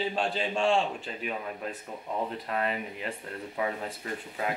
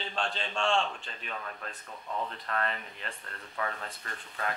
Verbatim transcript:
J Ma, J Ma, which I do on my bicycle all the time, and yes, that is a part of my spiritual practice.